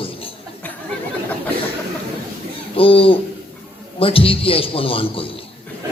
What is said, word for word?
तो मैं ठीक ही है, इसको अनुमान कोई नहीं।